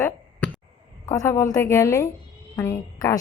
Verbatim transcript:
কথা বলতে গেলেই মানে কাশ